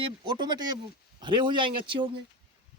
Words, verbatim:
ये ऑटोमेटिक हरे हो जाएंगे, अच्छे होंगे।